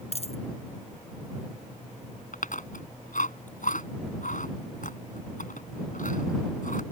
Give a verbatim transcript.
(no speech)